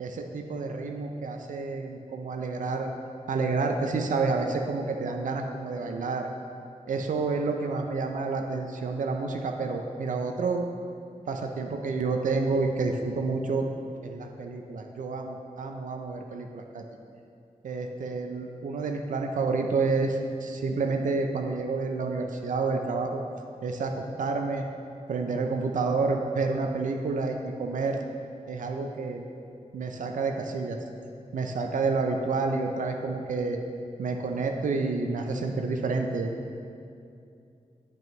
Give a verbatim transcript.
ese tipo de ritmos que hacen como alegrar, alegrarte, sí sabes, a veces como que te dan ganas como de bailar. Eso es lo que más me llama la atención de la música, pero mira, otro pasatiempo que yo tengo y que disfruto mucho es las películas. Yo amo, amo, amo ver películas, Katy. Este, el- uno de mis planes favoritos es simplemente cuando llego de la universidad o del trabajo, es acostarme, prender el computador, ver una película y comer. Es algo que me saca de casillas, me saca de lo habitual y otra vez como que me conecto y me hace sentir diferente.